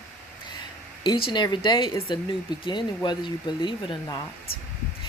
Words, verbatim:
Each and every day is a new beginning, whether you believe it or not.